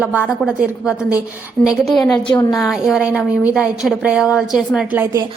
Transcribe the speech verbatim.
బాధ కూడా తీరిపోతుంది. నెగిటివ్ ఎనర్జీ ఉన్న ఎవరైనా మీ మీద చెడు ప్రయోగాలు చేసినట్లయితే